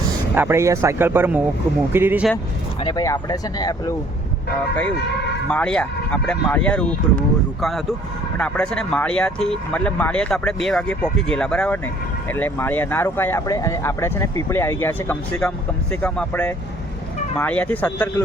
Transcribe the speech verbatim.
આપણે અહીંયા સાયકલ પર મૂકી દીધી છે અને ભાઈ આપણે છે ને પેલું કયું માળિયા આપણે માળિયા રૂક રોકાણ હતું પણ આપણે છે ને માળિયાથી મતલબ માળિયા તો આપણે બે વાગે પહોંચી ગયેલા બરાબર ને એટલે માળિયા ના રોકાય આપણે અને આપણે છે ને પીપળી આવી ગયા છે કમસે કમ કમસે કમ આપણે માળિયાથી સત્તર કિલો